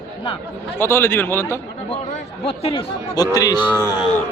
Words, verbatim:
না। কত হলে দিবেন বলেন তো? বত্রিশ। বত্রিশ।